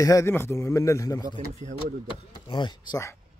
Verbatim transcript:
هذه مخدومه من لهنا مخدومه فيها والو الداخل. هاي صح.